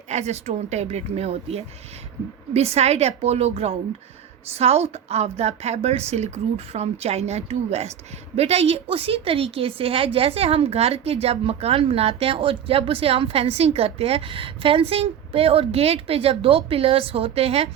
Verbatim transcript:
ऐसे stone tablet में होती है। Beside Apollo ground south of the fabled silk route from China to waste. बेटा ये उसी तरीके से है जैसे हम घर के जब मकान बनाते हैं और जब उसे हम फेंसिंग करते हैं, फेंसिंग पे और गेट पे जब दो पिलर्स होते हैं